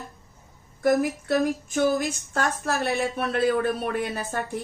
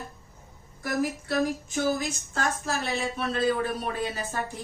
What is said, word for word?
कमीत कमी चोवीस तास लागलेले आहेत मंडळी एवढे मोड येण्यासाठी.